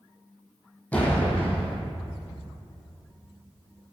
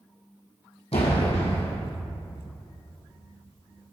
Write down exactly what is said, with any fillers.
(no speech)